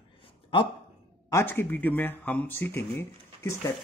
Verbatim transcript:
अब आज की वीडियो में हम सीखेंगे किस टाइप